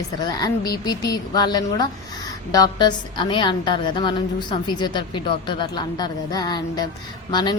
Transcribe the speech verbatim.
చేస్తారు కదా. And BPT వాళ్ళని కూడా డాక్టర్స్ అనే అంటారు కదా, మనం చూస్తాం ఫిజియోథెరపీ డాక్టర్ అట్లా అంటారు కదా. అండ్ మన